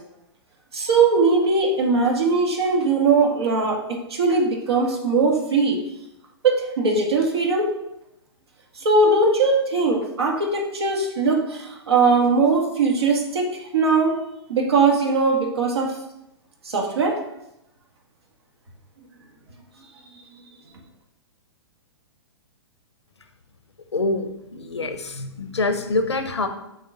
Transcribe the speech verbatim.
So maybe imagination, you know, uh, actually becomes more free with digital freedom. So don't you think architectures look uh, more futuristic now because you know because of software? Oh, yes. Just look at how